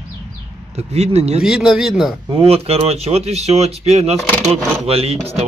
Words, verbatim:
Так видно, нет? Видно, видно. Вот, короче, вот и все. Теперь нас поток будет валить.